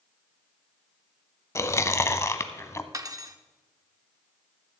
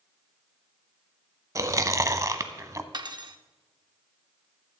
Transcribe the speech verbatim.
(no speech)